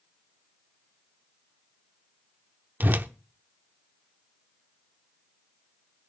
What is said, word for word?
(no speech)